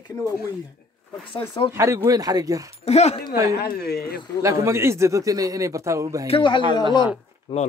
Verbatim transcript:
كنا وين حرق وين حرق ير لكن ما قعيس ده إني إني برتاو بهاي كم واحد الله